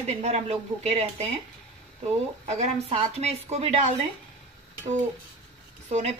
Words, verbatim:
दिन भर हम लोग भूखे रहते हैं, तो अगर हम साथ में इसको भी डाल दें तो सोने